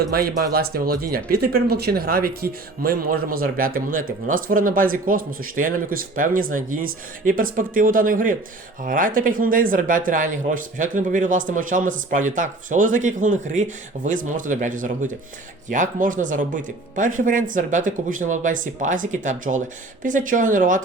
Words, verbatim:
має власне володіння. Пі-ту-пі блокчейн гра, в якій ми можемо заробляти монети. Вона створена на базі космосу, що дає нам якусь впевненість, надійність і перспективу даної гри. Грайте п'ять хвилин день, заробляйте реальні гроші. Спочатку не повірив власним очам, це справді так. Всього за такі хвилин гри ви зможете добряче заробити. Як можна заробити? Перший варіант – заробляти кубичному пасіки та бджоли, після чого генерувати